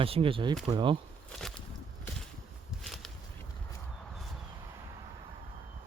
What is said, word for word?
심겨져 있고요.